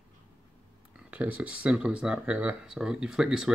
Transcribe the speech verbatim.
Okay, so it's simple as that really. So you flick your switch.